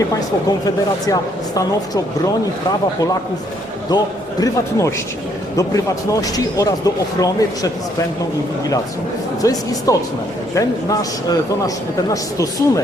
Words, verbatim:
Państwo, Konfederacja stanowczo broni prawa Polaków do prywatności, do prywatności oraz do ochrony przed zbędną inwigilacją. Co jest istotne, ten nasz, to nasz, ten nasz stosunek